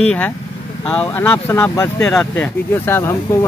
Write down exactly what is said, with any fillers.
है और अनाप शनाप बजते रहते हैं। वीडियो साहब हमको